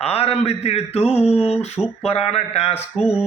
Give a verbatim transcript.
ஆரம்பித்திடுத்து சூப்பரான டாஸ்க்கு.